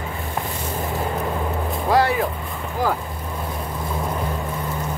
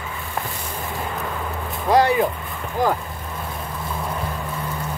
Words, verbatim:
Aí, ó. Ó.